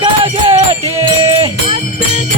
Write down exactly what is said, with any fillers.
Kagde